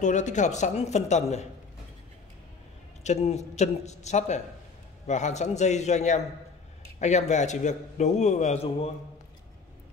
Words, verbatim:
Tôi đã tích hợp sẵn phân tần này, chân chân sắt này và hàn sẵn dây cho anh em. Anh em về chỉ việc đấu và dùng thôi.